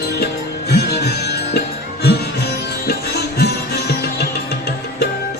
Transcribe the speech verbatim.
(no speech)